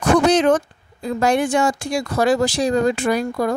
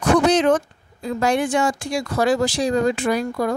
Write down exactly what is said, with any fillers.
খুবই রোদ, বাইরে যাওয়ার থেকে ঘরে বসে এইভাবে ড্রয়িং করো।